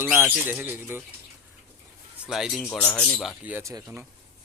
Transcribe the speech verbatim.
না আছে, দেখে এগুলো স্লাইডিং করা হয়নি, বাকি আছে এখনো।